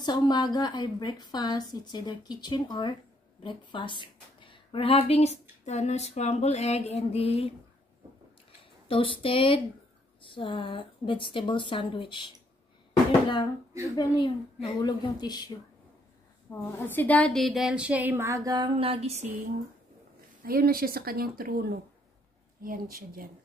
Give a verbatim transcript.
Sa umaga ay breakfast. It's either kitchen or breakfast. We're having uh, scrambled egg and the toasted uh, vegetable sandwich. Yun lang. Diba na yun? Nahulog yung tissue. Oh, at si Daddy, dahil siya ay maagang nagising, ayun na siya sa kanyang trono. Ayan siya dyan.